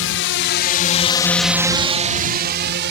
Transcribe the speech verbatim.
(no speech)